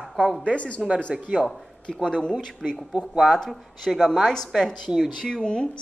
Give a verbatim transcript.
qual desses números aqui, ó, que quando eu multiplico por quatro, chega mais pertinho de um,